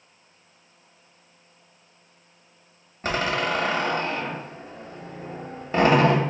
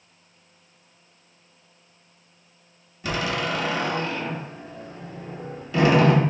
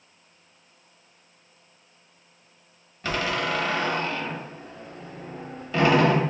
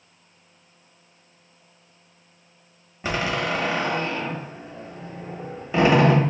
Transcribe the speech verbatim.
(no speech)